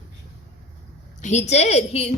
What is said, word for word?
He did. He